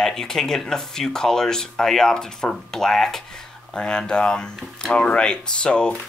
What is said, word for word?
You can get it in a few colors. I opted for black. And, um, alright, so